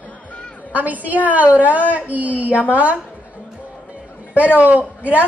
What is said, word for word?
a mis hijas adoradas y amadas, pero gracias.